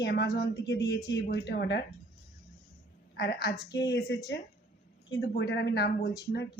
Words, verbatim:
Amazon থেকে দিয়েছি এই বইটা অর্ডার, আর আজকে এসেছে, কিন্তু বইটার আমি নাম বলছি না, কি